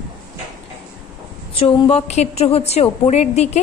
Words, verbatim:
চৌম্বক ক্ষেত্র হচ্ছে ওপরের দিকে